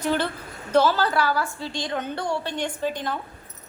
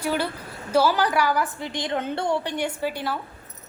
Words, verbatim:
చూడు దోమలు రావా స్వీటీ, రెండు ఓపెన్ చేసి పెట్టినావు.